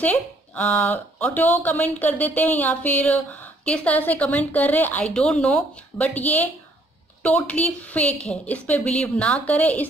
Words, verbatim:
से auto comment कर देते हैं या फिर किस तरह से कमेंट कर रहे हैं, आई डोंट नो, बट ये टोटली फेक है, इस पे बिलीव ना करें। इस